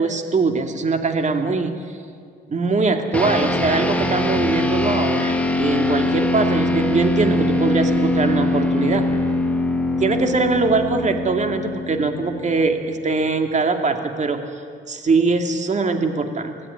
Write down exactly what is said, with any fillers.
estudias, es una carrera muy, muy actual, o sea, algo que estamos viviendo ahora. Y en cualquier parte, yo entiendo que tú podrías encontrar una oportunidad. Tiene que ser en el lugar correcto, obviamente, porque no es como que esté en cada parte, pero sí es sumamente importante.